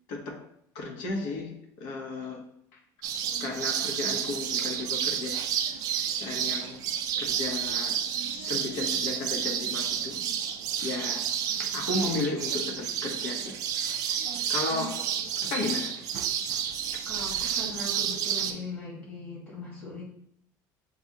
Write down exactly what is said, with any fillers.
tetap kerja sih, uh, karena kerjaanku bukan juga kerja dan yang kerja kerja jam sembilan sampai jam lima itu, ya aku memilih untuk tetap kerja sih. Kalau apa gimana? Kalau aku karena kebetulan ini lagi termasuk